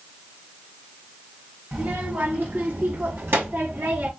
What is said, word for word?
No one because he got don't lay it.